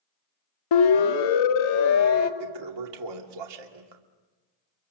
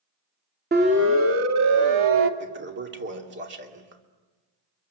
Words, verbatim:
The Gerber toilet flushing.